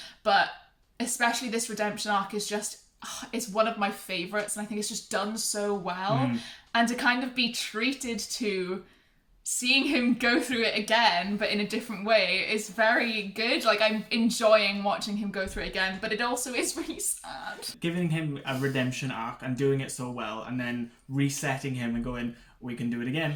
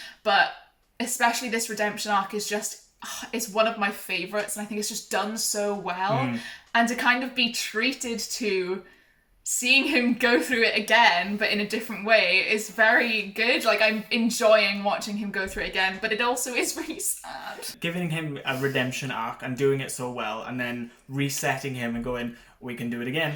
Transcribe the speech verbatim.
But especially this redemption arc is just, it's one of my favourites, and I think it's just done so well. Mm. And to kind of be treated to seeing him go through it again, but in a different way, is very good. Like, I'm enjoying watching him go through it again, but it also is really sad. Giving him a redemption arc and doing it so well, and then resetting him and going, we can do it again.